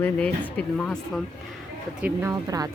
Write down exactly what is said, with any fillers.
Линець під маслом потрібно обрати.